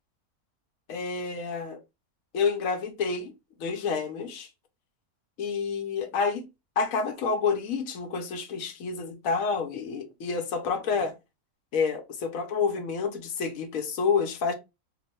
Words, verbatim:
É, eu engravidei dos gêmeos. E aí acaba que o algoritmo, com as suas pesquisas e tal, e, e a sua própria, é, o seu próprio movimento de seguir pessoas, faz